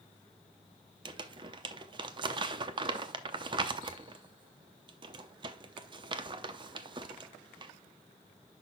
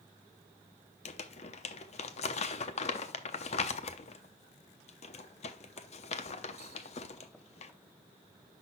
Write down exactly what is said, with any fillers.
(no speech)